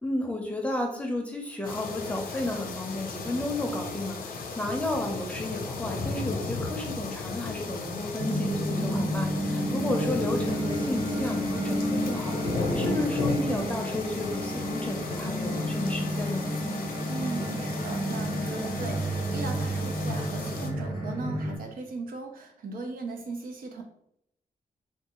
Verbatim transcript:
嗯，我觉得啊，自助机取号和缴费呢很方便，几分钟就搞定了。拿药啊，有时也快，但是有些科室检查呢还是得人工登记，速度就很慢。如果说流程和信息啊能够整合就好，是不是说医疗大数据和系统整合还有真实在用呢？嗯，是的，那你说的对，医疗大数据啊和系统整合呢还在推进中，很多医院的信息系统